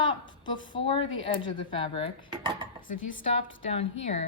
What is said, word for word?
Stop before the edge of the fabric, because if you stopped down here,